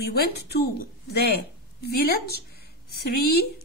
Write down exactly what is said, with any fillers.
We went to the village three